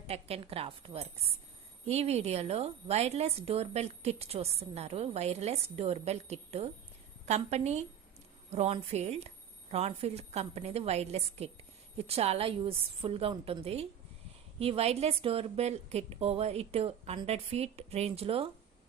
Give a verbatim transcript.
Tech and craft works. ఈ వీడియోలో wireless door bell kit చూస్తున్నారు. Wireless door bell kit company రాన్ఫీల్డ్ రాన్ఫీల్డ్ కంపెనీది wireless kit. ఇది చాలా యూస్ఫుల్గా ఉంటుంది. ఈ wireless door bell kit over it hundred feet రేంజ్లో